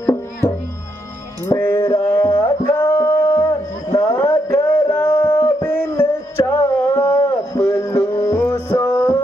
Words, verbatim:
मेरा खाना खराब इन चापलूसों